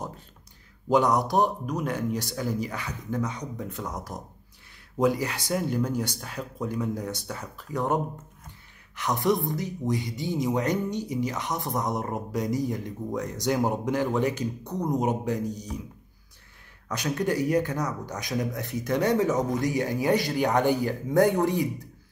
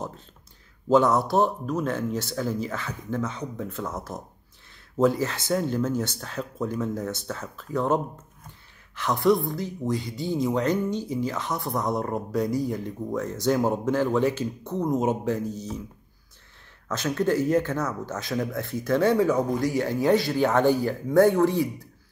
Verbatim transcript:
والعطاء دون أن يسألني أحد، إنما حبا في العطاء، والإحسان لمن يستحق ولمن لا يستحق. يا رب حافظ لي واهديني وعني إني أحافظ على الربانية اللي جوايا، زي ما ربنا قال ولكن كونوا ربانيين. عشان كده إياك نعبد، عشان أبقى في تمام العبودية، أن يجري علي ما يريد